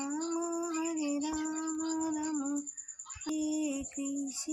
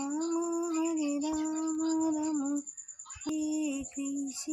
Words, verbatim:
Hare Rama Rama Hare Krishna.